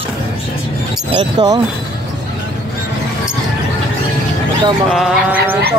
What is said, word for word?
Ito. Ito mga uh,